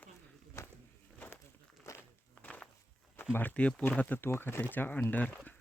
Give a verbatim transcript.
भारतीय पुरातत्व खात्याच्या अंडर